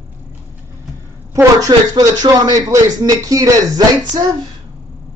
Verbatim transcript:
Portraits for the Toronto Maple Leafs, Nikita Zaitsev.